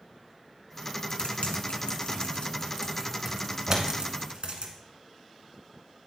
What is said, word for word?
(no speech)